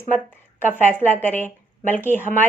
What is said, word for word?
किस्मत का फैसला करें, बल्कि हमारी